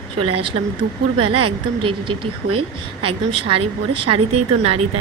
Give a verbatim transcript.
চলে আসলাম দুপুরবেলা একদম রেডি রেডি হয়ে, একদম শাড়ি পরে, শাড়িতেই তো নারী তাই